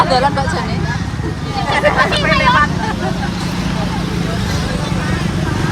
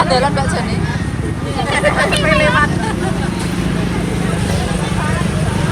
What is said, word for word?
Jalan Mbak Jani. Lewat.